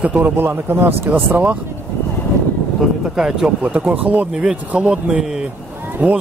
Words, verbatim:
которая была на Канарских островах, то не такая теплая, такой холодный ветер, холодный воздух.